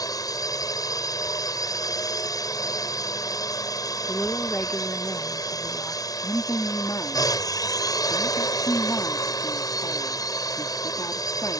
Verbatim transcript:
A little regular noise of the rock. One thing in mind. Don't get too long to being cold and stick out of sight